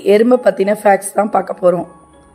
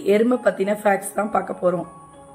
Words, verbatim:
எறும்பு பத்தின ஃபேக்ட்ஸ் தான் பார்க்க போறோம்.